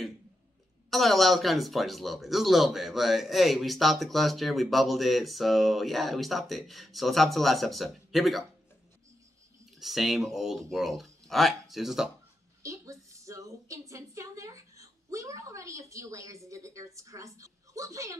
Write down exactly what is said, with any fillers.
I'm not gonna lie, I was kind of disappointed just a little bit. Just a little bit. But hey, we stopped the cluster, we bubbled it, so yeah, we stopped it. So let's hop to the last episode. Here we go. Same old world. Alright, here's the stuff. It was so intense down there. We were already a few layers into the Earth's crust. We'll pay him